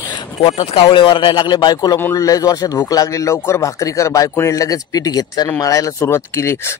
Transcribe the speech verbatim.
पोटात कावळे वरडायला लागले। बायकोला म्हणलं लयच वर्षात भूक लागली, लवकर भाकरी कर। बायकोने लगेच पीठ घेतलं आणि मळायला सुरुवात केली।